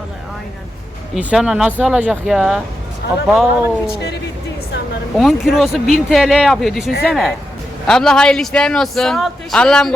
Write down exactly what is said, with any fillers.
Aynen. İnsanlar nasıl alacak ya? Alım güçleri bitti insanların. on kilosu bin T L yapıyor düşünsene. Evet. Abla hayırlı işlerin olsun. Sağ ol, Allah'ım